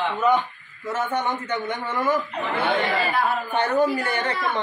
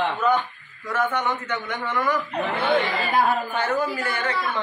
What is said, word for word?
Bro, lo rasa lo tidak bulan mana no? Saru milih